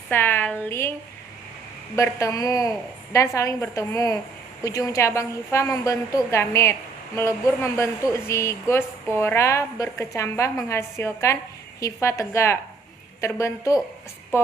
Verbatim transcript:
saling bertemu dan saling bertemu. Ujung cabang hifa membentuk gamet, melebur membentuk zigospora, berkecambah menghasilkan hifa tegak. Terbentuk spora